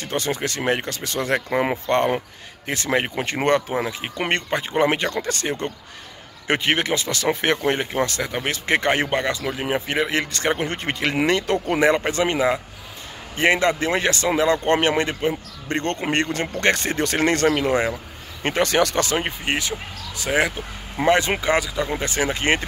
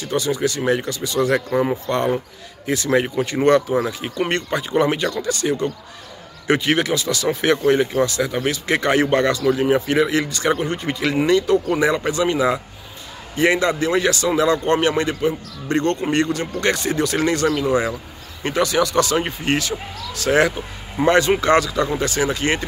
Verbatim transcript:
Situações com esse médico, as pessoas reclamam, falam, esse médico continua atuando aqui. Comigo particularmente já aconteceu, que eu, eu tive aqui uma situação feia com ele aqui uma certa vez, porque caiu o bagaço no olho da minha filha, ele disse que era conjuntivite, ele nem tocou nela para examinar. E ainda deu uma injeção nela, a qual a minha mãe depois brigou comigo, dizendo por que, que você deu se ele nem examinou ela. Então assim, é uma situação difícil, certo? Mais um caso que está acontecendo aqui entre